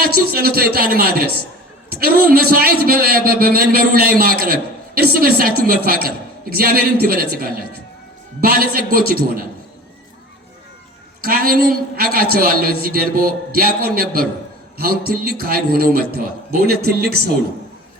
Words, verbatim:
ጸሎተ ዕጣን ማድረስ፣ ጥሩ መስዋዕት በመንበሩ ላይ ማቅረብ፣ እርስ በርሳችሁ መፋቀር፣ እግዚአብሔርን ትበለጽጋላችሁ፣ ባለጸጎች ትሆናላችሁ። ካህኑም አቃቸዋለሁ እዚህ ደርቦ ዲያቆን ነበሩ። አሁን ትልቅ ካህን ሆነው መጥተዋል። በእውነት ትልቅ ሰው ነው።